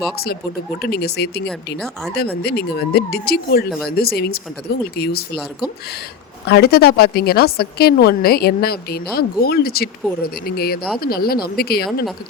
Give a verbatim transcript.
பாக்ஸில் போட்டு போட்டு நீங்கள் சேர்த்திங்க அப்படின்னா அதை வந்து நீங்கள் வந்து டிஜிகோல்டில் வந்து சேவிங்ஸ் பண்ணுறதுக்கு உங்களுக்கு யூஸ்ஃபுல்லாக இருக்கும். அடுத்ததாக பார்த்தீங்கன்னா செகண்ட் ஒன்று என்ன அப்படின்னா கோல்டு சிட் போடுறது. நீங்கள் ஏதாவது நல்ல நம்பிக்கையான நகை